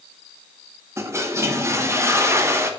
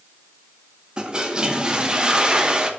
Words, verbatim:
(no speech)